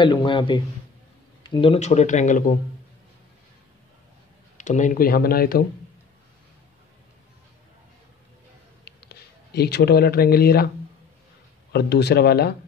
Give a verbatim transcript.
लूँगा यहाँ पे इन दोनों छोटे ट्रायंगल को, तो मैं इनको यहाँ बना देता हूँ। एक छोटा वाला ट्रायंगल ये रहा और दूसरा वाला